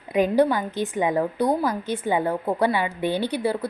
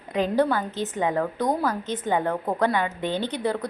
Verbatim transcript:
రెండు మంకీస్లలో two మంకీస్లలో coconut దేనికి దొరుకుతుంది?